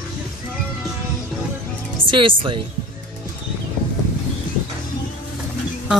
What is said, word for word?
Seriously.